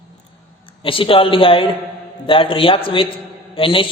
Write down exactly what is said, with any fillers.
acetaldehyde that reacts with N H